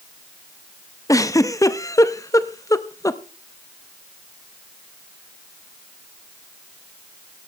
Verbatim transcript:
(no speech)